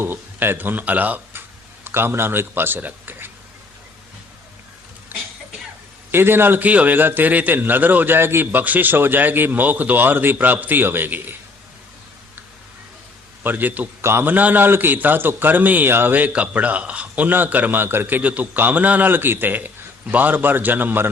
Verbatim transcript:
એ ધૂન અલાપ ਕਾਮਨਾਨੂੰ ਇੱਕ ਪਾਸੇ ਰੱਖ ਕੇ ਇਹਦੇ ਨਾਲ ਕੀ ਹੋਵੇਗਾ? ਤੇਰੇ ਤੇ ਨਜ਼ਰ ਹੋ ਜਾਏਗੀ, ਬਖਸ਼ਿਸ਼ ਹੋ ਜਾਏਗੀ, ਮੋਖ ਦੁਆਰ ਦੀ ਪ੍ਰਾਪਤੀ ਹੋਵੇਗੀ। ਪਰ ਜੇ ਤੂੰ ਕਾਮਨਾ ਨਾਲ ਕੀਤਾ ਤਾਂ ਕਰਮੀ ਆਵੇ ਕਪੜਾ। ਉਹਨਾਂ ਕਰਮਾਂ ਕਰਕੇ ਜੋ ਤੂੰ ਕਾਮਨਾ ਨਾਲ ਕੀਤੇ ਬਾਰ ਬਾਰ ਜਨਮ ਮਰਨ